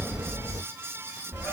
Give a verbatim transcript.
(no speech)